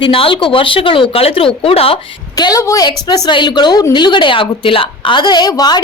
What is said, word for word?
ಹದಿನಾಲ್ಕು ವರ್ಷಗಳು ಕಳೆದರೂ ಕೂಡ ಕೆಲವು ಎಕ್ಸ್ಪ್ರೆಸ್ ರೈಲುಗಳು ನಿಲುಗಡೆ ಆಗುತ್ತಿಲ್ಲ. ಆದರೆ ವಾಡಿ